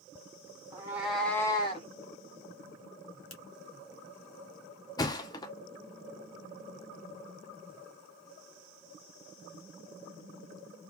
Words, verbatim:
(no speech)